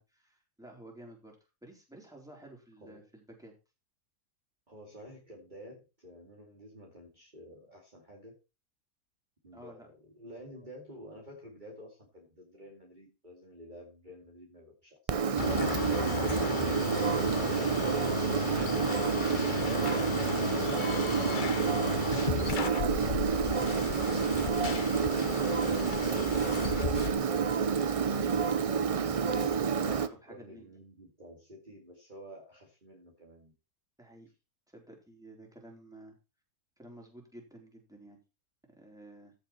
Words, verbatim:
لا هو جامد برضه. باريس باريس حظها حلو في ال... هو في الباكات. هو صحيح كبدايات نونو مينديز ما كانش أحسن حاجة، اه لا. ب- لأن بدايته أنا فاكر بدايته أصلا كانت ضد ريال مدريد، لازم اللي يلعب ريال مدريد ما يبقاش أحسن حاجة. اغرب حاجه ان والمندي بتاع السيتي بس هو أخف منه كمان. ده حقيقي. تصدق دي ده كلام كلام مظبوط جدا جدا يعني. آه